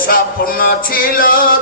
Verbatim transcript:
স্বপ্ন ছিল